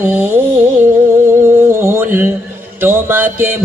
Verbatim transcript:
তোমাকে